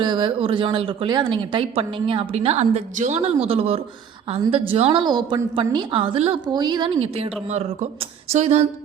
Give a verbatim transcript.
ஒரு ஜேர்னல் இருக்கும் இல்லையா, அதை நீங்கள் டைப் பண்ணிங்க அப்படின்னா அந்த ஜேர்னல் முதல்ல வரும். அந்த ஜேர்னல் ஓப்பன் பண்ணி அதில் போய் தான் நீங்கள் தேடுற மாதிரி இருக்கும். ஸோ இது